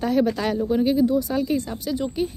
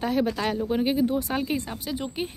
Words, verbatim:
सकता है बताया लोगों ने, क्योंकि दो साल के हिसाब से जो कि